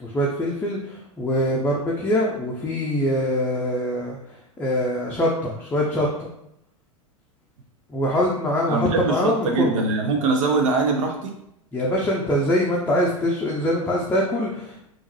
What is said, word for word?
وشوية فلفل وباربيكيا وفي آه آه شطة، شوية شطة، وحاطط معاهم انا بحب وحاطط معاهم الشطه جدا، كركم. يعني ممكن ازود عادي براحتي. يا باشا انت زي ما انت عايز تش... زي ما انت عايز تاكل.